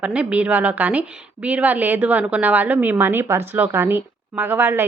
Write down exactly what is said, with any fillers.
పన్నే బీరువాలో కానీ, బీరువా లేదు అనుకున్న వాళ్ళు మీ మనీ పర్సులో కానీ, మగవాళ్ళు